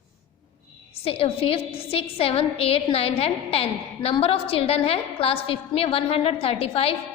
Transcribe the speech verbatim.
Fifth, six, seven, eight, nine and tenth. Number of children है class fifth में one hundred thirty five,